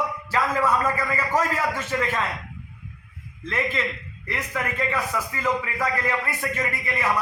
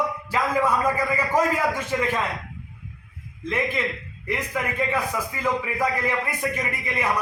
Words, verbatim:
जानलेवा हमला करने का कोई भी आप दृश्य दिखाएं, लेकिन इस तरीके का सस्ती लोकप्रियता के लिए, अपनी सिक्योरिटी के लिए